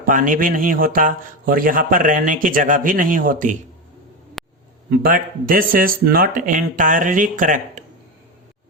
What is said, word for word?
पानी भी नहीं होता और यहाँ पर रहने की जगह भी नहीं होती। But this is not entirely correct.